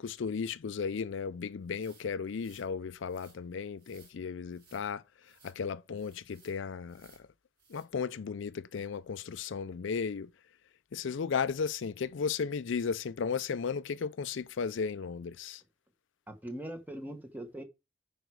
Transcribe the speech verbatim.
picos turísticos aí, né? O Big Ben eu quero ir, já ouvi falar também, tenho que ir visitar. Aquela ponte que tem a... uma ponte bonita que tem uma construção no meio. Esses lugares assim. O que é que você me diz assim para uma semana? O que é que eu consigo fazer em Londres? A primeira pergunta que eu tenho